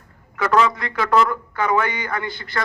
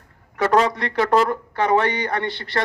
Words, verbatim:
कठोरातली कठोर कारवाई आणि शिक्षा